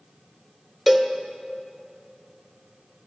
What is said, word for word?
(no speech)